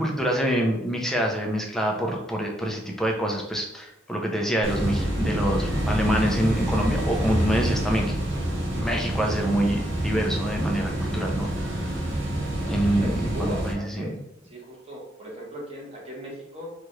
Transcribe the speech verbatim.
cultura se ve mixeada, se ve mezclada por, por, por ese tipo de cosas, pues por lo que te decía de los, de los alemanes en, en Colombia, o como tú me decías también, que México va a ser muy diverso de manera cultural, ¿no? En, en cuanto a países, sí.